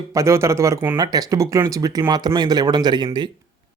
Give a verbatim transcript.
పదవ తరగతి వరకు ఉన్న టెక్స్ట్ బుక్లో నుంచి బిట్లు మాత్రమే ఇందులో ఇవ్వడం జరిగింది.